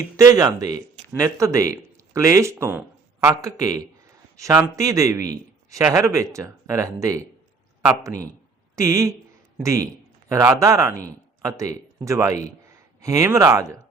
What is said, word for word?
ਕੀਤੇ ਜਾਂਦੇ ਨਿੱਤ ਦੇ ਕਲੇਸ਼ ਤੋਂ ਅੱਕ ਕੇ ਸ਼ਾਂਤੀ ਦੇਵੀ ਸ਼ਹਿਰ ਵਿੱਚ ਰਹਿੰਦੇ ਆਪਣੀ ਧੀ ਦੀ ਰਾਧਾ ਰਾਣੀ ਅਤੇ ਜਵਾਈ ਹੇਮਰਾਜ